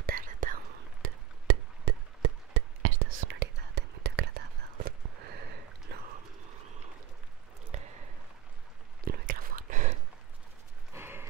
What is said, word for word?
Taradão. Esta sonoridade é muito agradável no, no microfone.